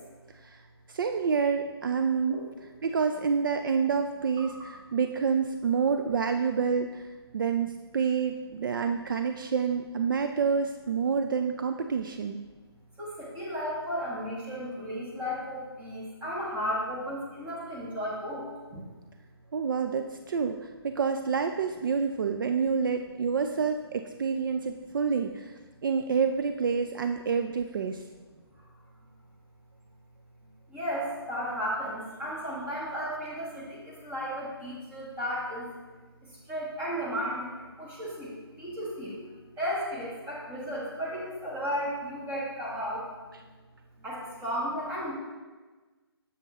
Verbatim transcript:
Same here, um, because in the end of peace becomes more valuable than speed and connection matters more than competition. So, city life for ambition, village life for peace, and a heart opens enough to enjoy both. Oh wow, that's true. Because life is beautiful when you let yourself experience it fully in every place and every phase. Yes, that happens, and sometimes I feel the city is like a teacher that is strict and demanding. It pushes you, teaches you, tests you, expect results, but if you survive, you get come out as stronger and